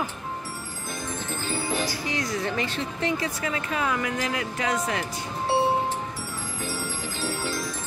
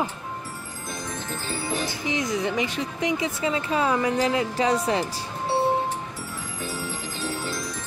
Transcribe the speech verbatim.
It teases, it makes you think it's going to come and then it doesn't.